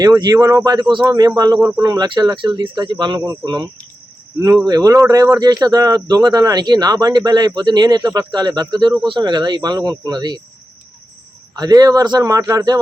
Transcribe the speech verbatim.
మేము జీవనోపాధి కోసం మేము బండ్లు కొనుక్కున్నాం, లక్షలు లక్షలు తీసుకొచ్చి బండ్లు కొనుక్కున్నాం. నువ్వు ఎవరో డ్రైవర్ చేసిన దొంగతనానికి నా బండి బలి అయిపోతే నేను ఎట్లా బ్రతకాలి? బ్రతకదెరువు కోసమే కదా ఈ బండ్లు కొనుక్కున్నది. అదే వర్షన్ మాట్లాడితే